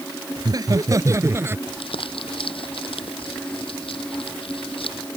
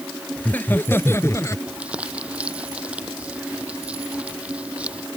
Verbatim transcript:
(no speech)